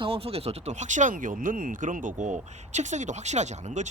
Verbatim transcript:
상황 속에서 어쨌든 확실한 게 없는 그런 거고 책석이 더 확실하지 않은 거지.